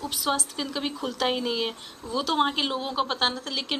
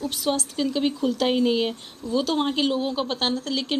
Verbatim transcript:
उप स्वास्थ्य केंद्र कभी खुलता ही नहीं है, वो तो वहाँ के लोगों का बताना था। लेकिन